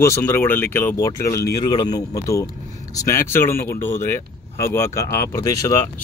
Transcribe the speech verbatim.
ಹೋಗುವ ಸಂದರ್ಭಗಳಲ್ಲಿ ಕೆಲವು ಬಾಟ್ಲಿಗಳಲ್ಲಿ ನೀರುಗಳನ್ನು ಮತ್ತು ಸ್ನ್ಯಾಕ್ಸ್ಗಳನ್ನು ಕೊಂಡು ಹೋದರೆ ಹಾಗೂ ಆ ಆ ಪ್ರದೇಶದ